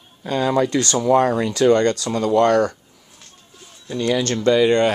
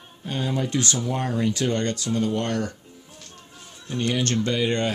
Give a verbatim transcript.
And I might do some wiring too. I got some of the wire in the engine bay there.